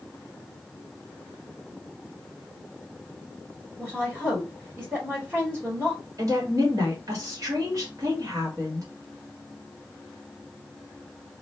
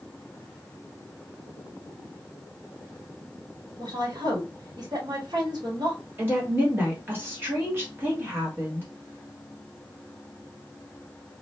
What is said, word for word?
What I hope is that my friends will not... And at midnight, a strange thing happened.